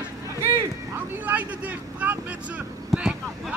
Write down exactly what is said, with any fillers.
Hou die lijnen dicht, praat met ze. Nee.